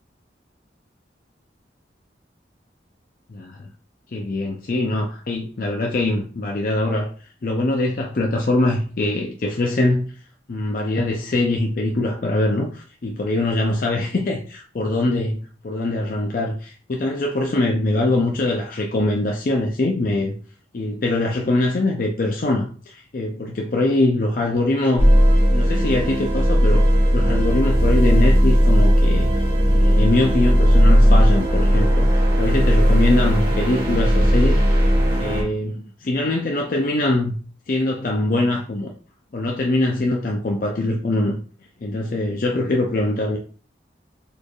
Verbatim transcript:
Claro, qué bien, sí, no, hay, la verdad que hay variedad ahora. Lo bueno de estas plataformas es que te ofrecen mm, variedad de series y películas para ver, ¿no? Y por ahí uno ya no sabe por dónde, por dónde arrancar. Justamente yo por eso me, me valgo mucho de las recomendaciones, ¿sí? Me, y- pero las recomendaciones de personas, eh, porque por ahí los algoritmos, no sé si a ti te pasa, pero los algoritmos por ahí de Netflix como que, eh, en mi opinión personal, fallan, por ejemplo a veces te recomiendan películas o series que finalmente no terminan siendo tan buenas como, o no terminan siendo tan compatibles con uno. Entonces yo prefiero preguntarle.